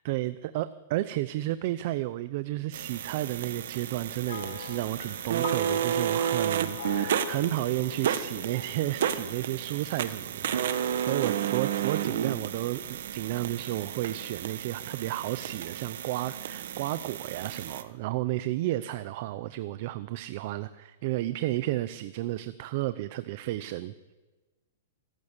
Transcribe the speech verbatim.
对，而而且其实备菜有一个就是洗菜的那个阶段，真的也是让我挺崩溃的，就是我很很讨厌去洗那些洗那些蔬菜什么的，所以我我我尽量我都尽量就是我会选那些特别好洗的，像瓜瓜果呀什么，然后那些叶菜的话，我就我就很不喜欢了，因为一片一片的洗真的是特别特别费神。